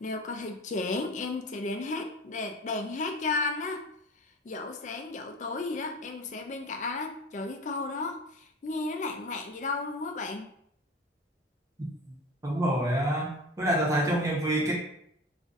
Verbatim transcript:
Nếu có thời gian em sẽ đến hát để đàn hát cho anh á. Dẫu sáng dẫu tối gì đó em cũng sẽ bên cạnh anh á. Trời, cái câu đó nghe nó lãng mạn gì đâu luôn á bạn. Đúng rồi á. Với lại tao thấy trong em vê cái